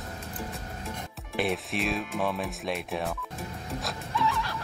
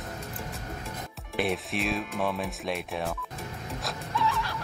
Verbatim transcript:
A few moments later.